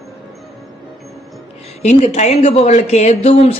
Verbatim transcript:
இங்கு தயங்குபவர்களுக்கு எதுவும்